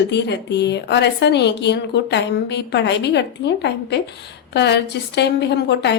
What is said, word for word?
चलती रहती है। और ऐसा नहीं है कि उनको टाइम भी, पढ़ाई भी करती हैं टाइम पे, पर जिस टाइम भी हमको टाइम